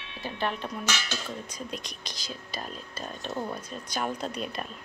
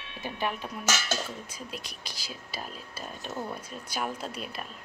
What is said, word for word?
এটা ডালটা মনে কি করেছে দেখি কিসের ডাল এটা এটা ও আচ্ছা চালতা দিয়ে ডাল